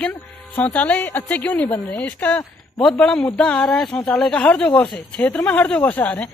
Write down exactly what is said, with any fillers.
लेकिन शौचालय अच्छे क्यों नहीं बन रहे हैं, इसका बहुत बड़ा मुद्दा आ रहा है। शौचालय का हर जगह से, क्षेत्र में हर जगह से आ रहे हैं।